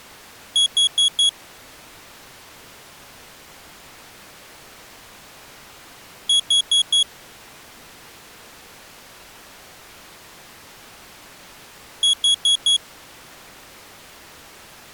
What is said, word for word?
(no speech)